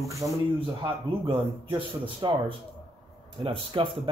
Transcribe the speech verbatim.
Because I'm going to use a hot glue gun just for the stars, and I've scuffed the back.